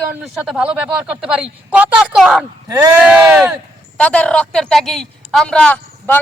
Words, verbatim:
অন্যের সাথে ভালো ব্যবহার করতে পারি, কথা কন। তাদের রক্তের ত্যাগী আমরা